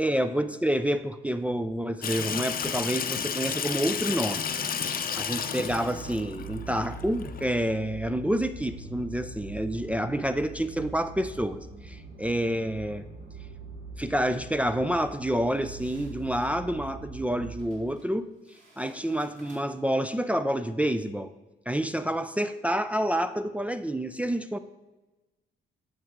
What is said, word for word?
É, eu vou descrever porque vou, vou descrever como é, porque talvez você conheça como outro nome. A gente pegava, assim, um taco, é, eram duas equipes, vamos dizer assim. É, a brincadeira tinha que ser com quatro pessoas. É, fica, a gente pegava uma lata de óleo, assim, de um lado, uma lata de óleo de outro. Aí tinha umas, umas bolas, tipo aquela bola de beisebol. A gente tentava acertar a lata do coleguinha. Se a gente